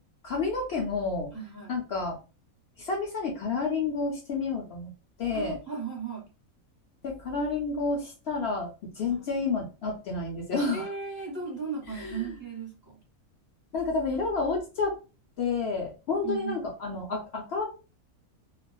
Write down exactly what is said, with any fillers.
髪の毛もはいはい。なんか久々にカラーリングをしてみようと思っあ、はいて、はいはでカラーリングをしたら全然今合ってないんですよ。い。えー、ど、どんな感じ、どの系ですか？なんか多分色が落ちちゃって、本当になんかあのあ赤